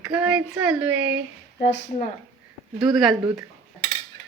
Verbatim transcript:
काय चालू आहे? रसना. दूध घाल, दूध.